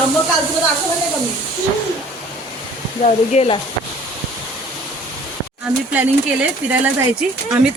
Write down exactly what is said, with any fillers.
मग काल तुला दाखवलं नाही का मी? जाऊ दे, गेला. आम्ही प्लॅनिंग केले फिरायला जायची. आम्ही